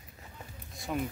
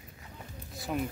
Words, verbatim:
xong